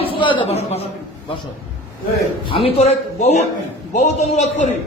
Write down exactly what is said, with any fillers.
আমি তোরে বহুত বহুত অনুরোধ করি।